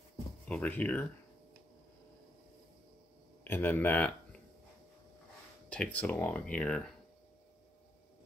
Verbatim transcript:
over here. And then that takes it along here